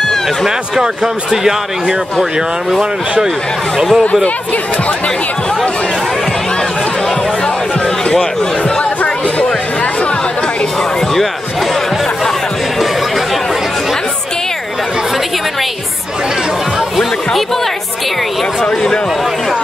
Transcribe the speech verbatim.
As NASCAR comes to yachting here in Port Huron, we wanted to show you a little bit of... What? What the party's for. That's what the party's for. You ask. I'm scared for the human race. When the People are scary. That's how you know.